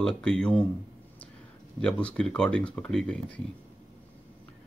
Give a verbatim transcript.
अल क़य्यूम जब उसकी रिकॉर्डिंग्स पकड़ी गई थी